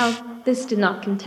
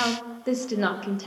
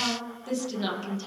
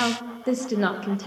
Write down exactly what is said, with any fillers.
This did not content